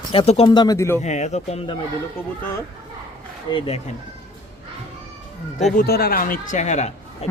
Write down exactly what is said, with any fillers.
এত কম দামে দিল? হ্যাঁ এত কম দামে দিল কবুতর। এই দেখেন কবুতর আর আমির চেহারা